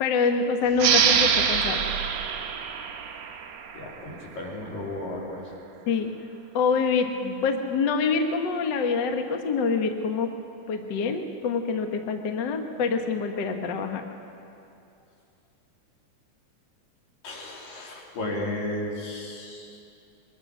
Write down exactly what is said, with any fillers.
Pero, o sea, nunca se puso a pensar. Ya, como si fuera un robo o algo así. Sí. O vivir, pues no vivir como la vida de rico, sino vivir como, pues bien, como que no te falte nada, pero sin volver a trabajar. Pues